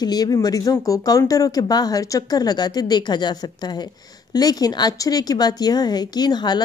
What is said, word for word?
के लिए भी मरीजों को काउंटरों के बाहर चक्कर लगाते देखा जा सकता है। लेकिन आश्चर्य की बात यह है कि इन हालात